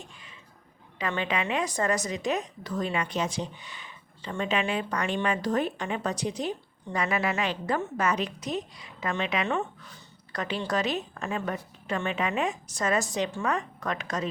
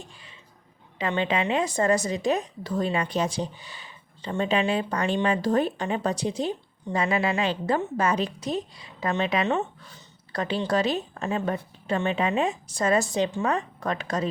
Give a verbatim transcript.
ટામેટાને સરસ રીતે ધોઈ નાખ્યા છે. ટામેટાને પાણીમાં ધોઈ અને પછીથી નાના નાના એકદમ બારીકથી ટામેટાનું કટિંગ કરી અને ટામેટાને સરસ શેપમાં કટ કરી